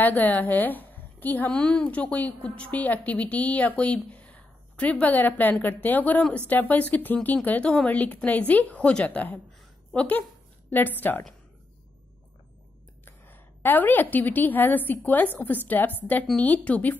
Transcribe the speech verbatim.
गया है कि हम जो कोई कुछ भी एक्टिविटी या कोई ट्रिप वगैरह प्लान करते हैं, अगर हम स्टेप वाइज की थिंकिंग करें तो हमारे लिए कितना इजी हो जाता है। Okay, let's start. Every activity has a sequence of steps that need to be